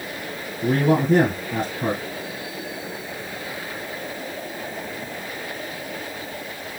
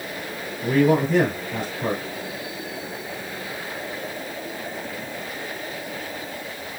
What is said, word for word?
What do you want with him? asked Clark.